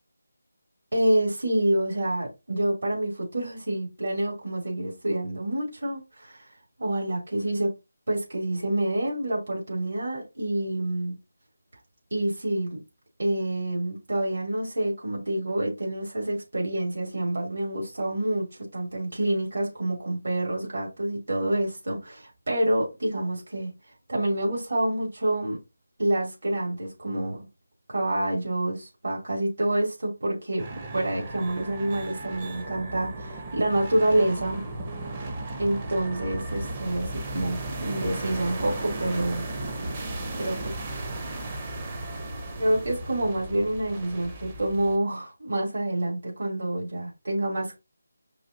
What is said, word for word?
Eh, sí, o sea, yo para mi futuro sí planeo como seguir estudiando mucho. Ojalá que sí se, pues que sí se me dé la oportunidad y, y sí, eh, todavía no sé, como te digo, he tenido estas experiencias y ambas me han gustado mucho, tanto en clínicas como con perros, gatos y todo esto, pero digamos que también me ha gustado mucho las grandes como caballos, vacas y todo esto, porque fuera de que amo los animales, también me encanta la naturaleza. Entonces estoy así como indecisa un poco, pero creo que creo que es como más bien una decisión que tomo más adelante cuando ya tenga más